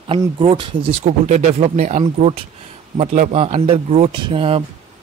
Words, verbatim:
अनग्रोथ जिसको बोलते हैं डेवलप नहीं, अनग्रोथ मतलब अंडर ग्रोथ